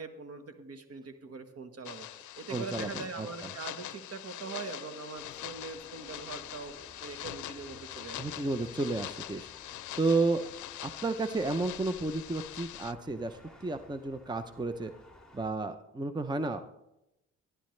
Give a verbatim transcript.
পনেরো থেকে বিশ মিনিট একটু করে ফোন চালানো। এতে ফোন করে দেখা চালাবেন, যায় আমার আচ্ছা। কাজও ঠিকঠাক মতো হয় এবং আমার ফোনের ফোন ব্যবহারটাও একটা রুটিনের মধ্যে চলে আসে। রুটিনের মধ্যে চলে আসে বেশ। তো আপনার কাছে এমন কোনো প্রযুক্তি বা ট্রিক আছে যা সত্যিই আপনার জন্য কাজ করেছে? বা মনে করেন হয় না